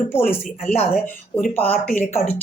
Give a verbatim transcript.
Policy. അല്ലാതെ ഒരു പാർട്ടിയിൽ കടിച്ചു